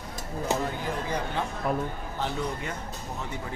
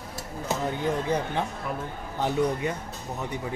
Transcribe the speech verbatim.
और ये हो गया अपना आलू आलू हो गया, बहुत ही बढ़िया।